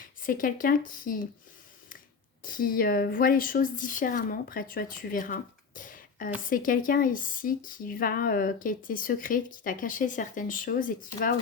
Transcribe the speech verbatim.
C'est quelqu'un qui, qui euh, voit les choses différemment. Après, tu vois, tu verras. Euh, c'est quelqu'un ici qui va, euh, qui a été secret, qui t'a caché certaines choses et qui va